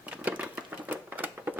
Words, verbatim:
(no speech)